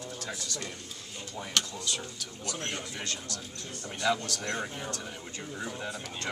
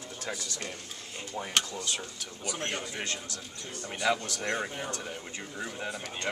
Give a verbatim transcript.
the Texas game playing closer to what he envisions. And I mean, that was there again today. Would you agree with that? I mean, the